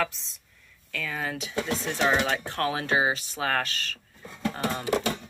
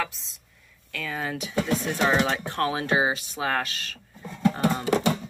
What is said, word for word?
and this is our like colander slash um,